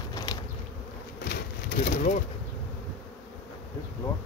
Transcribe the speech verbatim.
Is het vlog? Is het vlog?